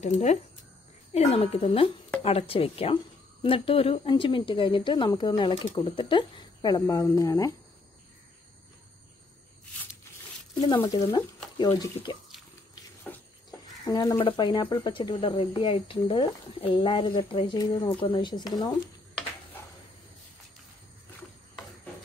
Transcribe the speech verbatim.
ഇനി നമുക്കിതൊന്ന് അടച്ച് വെക്കാം. എന്നിട്ട് ഒരു അഞ്ച് മിനിറ്റ് കഴിഞ്ഞിട്ട് നമുക്കിതൊന്ന് ഇളക്കി കൊടുത്തിട്ട് വിളമ്പാവുന്നതാണ്. ഇനി നമുക്കിതൊന്ന് യോജിപ്പിക്കാം. അങ്ങനെ നമ്മുടെ പൈനാപ്പിൾ പച്ചടി ഇവിടെ റെഡി ആയിട്ടുണ്ട്. എല്ലാവരും ഇത് ട്രൈ ചെയ്ത് നോക്കുമെന്ന് വിശ്വസിക്കുന്നു.